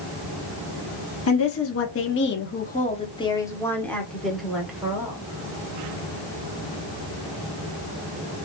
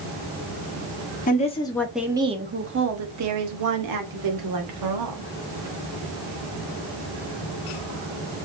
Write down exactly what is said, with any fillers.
And this is what they mean who hold that there is one active intellect for all.